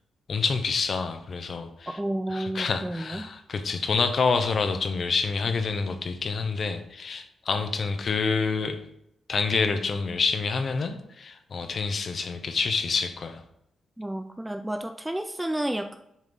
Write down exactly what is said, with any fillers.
엄청 비싸. 그래서 어, 약간 그러네. 그치 돈 아까워서라도 좀 열심히 하게 되는 것도 있긴 한데 아무튼 그 단계를 좀 열심히 하면은 어, 테니스 재밌게 칠 수 있을 거야. 어, 그래. 맞아. 테니스는 약,